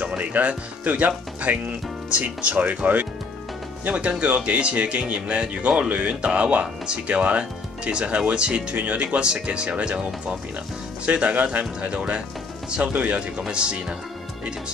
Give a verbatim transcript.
我哋而家咧都要一拼切除佢，因為根據我幾次嘅經驗咧，如果我亂打橫切嘅話咧，其實係會切斷咗啲骨食嘅時候咧就好唔方便啦。所以大家睇唔睇到咧，抽都要有條咁嘅線啊，呢條線。